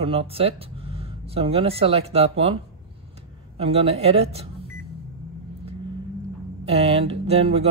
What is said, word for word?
not set. So I'm going to select that one. I'm going to edit, and then we're going